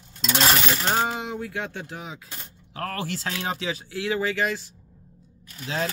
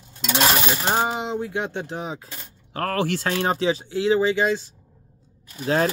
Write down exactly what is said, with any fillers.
Never good. Oh, we got the duck. Oh, he's hanging off the edge. Either way, guys, that